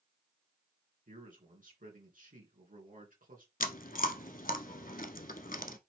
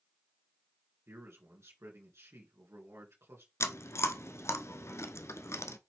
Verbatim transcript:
Here is one spreading its cheek over a large cluster.